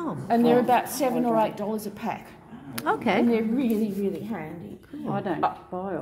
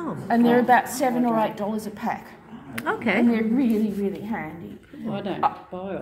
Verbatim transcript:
Oh, and they're about seven or eight dollars a pack. Okay. And they're really, really handy. Cool. I don't buy